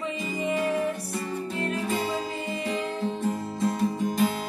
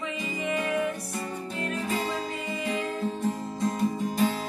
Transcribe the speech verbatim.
Yes.